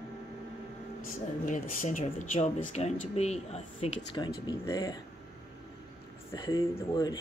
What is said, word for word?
So where the centre of the job is going to be, I think it's going to be there. The who, the word